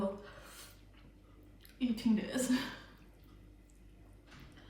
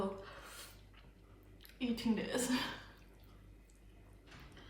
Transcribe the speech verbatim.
eating this.